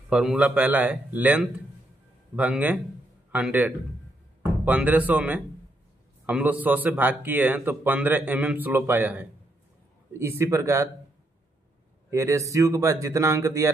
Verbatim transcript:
Formula पहला है length भांगे hundred. पंद्रह सौ में हम लोग सौ से भाग किए हैं तो पंद्रह एम एम स्लोप आया है। इसी प्रकार ये रेशियो के बाद जितना अंक दिया